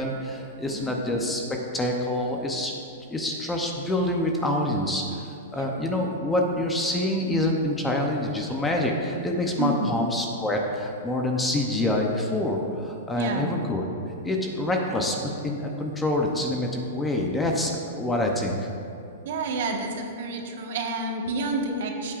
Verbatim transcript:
It's not just spectacle, it's, it's trust building with audience. Uh, you know, what you're seeing isn't entirely digital magic. That makes my palms sweat more than C G I before uh, Yeah. ever could. It's reckless, but in a controlled cinematic way. That's what I think. Yeah, yeah, that's a very true. And beyond the action,